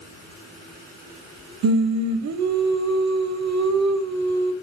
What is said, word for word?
Mm-hmm.